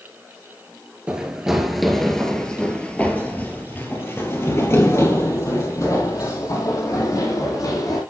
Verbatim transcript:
(no speech)